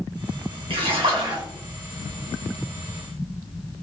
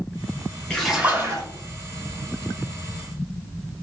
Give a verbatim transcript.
(no speech)